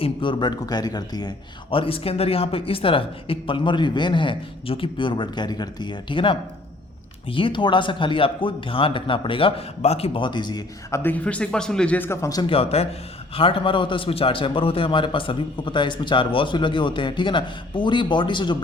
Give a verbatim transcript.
Impure blood को carry करती है। और इसके अंदर यहाँ पे इस तरफ एक पल्मोनरी वेन है जो कि प्योर ब्लड कैरी करती है, ठीक है ना। ये थोड़ा सा खाली आपको ध्यान रखना पड़ेगा, बाकी बहुत इजी है। अब देखिए फिर से एक बार सुन लीजिए इसका फंक्शन क्या होता है। हार्ट हमारा होता है, उसमें चार चैम्बर होते हैं हमारे पास, सभी को पता है, इसमें चार वॉल्स भी लगे होते हैं, ठीक है ना। पूरी बॉडी से जो